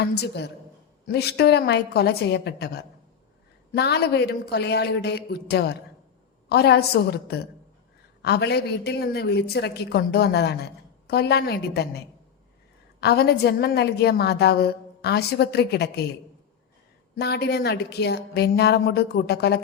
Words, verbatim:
അഞ്ചു പേർ നിഷ്ഠൂരമായി കൊല ചെയ്യപ്പെട്ടവർ. നാലുപേരും കൊലയാളിയുടെ ഉറ്റവർ. ഒരാൾ സുഹൃത്ത്. അവളെ വീട്ടിൽ നിന്ന് വിളിച്ചിറക്കി കൊണ്ടുവന്നതാണ്, കൊല്ലാൻ വേണ്ടി തന്നെ. അവന് ജന്മം നൽകിയ മാതാവ് ആശുപത്രി കിടക്കയിൽ. നാടിനെ നടുക്കിയ വെഞ്ഞാറമൂട് കൂട്ടക്കൊല